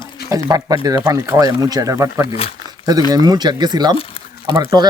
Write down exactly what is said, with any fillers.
আজ বাটপাটিরা পানি খাওয়াই মুন্সিয়াটার বাটপাটি সেদিন আমি মুন্সিয়াট গেছিলাম আমার টকা